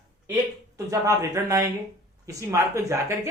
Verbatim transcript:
एक तो जब आप रिटर्न आएंगे किसी मार्ग पे जाकर के